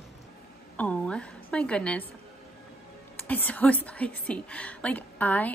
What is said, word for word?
Oh my goodness. It's so spicy. Like, I